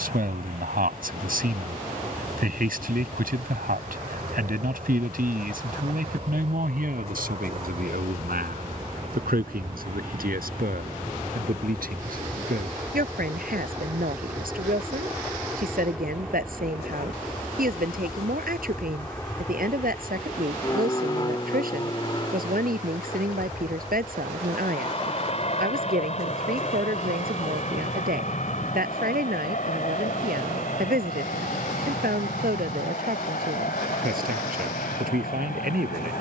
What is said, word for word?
swelled in the hearts of the seamen. They hastily quitted the hut, and did not feel at ease until they could no more hear the sobbings of the old man, the croakings of the hideous bird, and the bleatings of the goat. "Your friend has been naughty, Mister Wilson," she said again with that same pout. "He has been taking more atropine." At the end of that second week, Wilson, the electrician, was one evening sitting by Peter's bedside when I entered. I was giving him three-quarter grains of morphia a day. That Friday night, at eleven p.m., I visited him, and found Clodagh there talking to him. "That's temperature. Did we find any village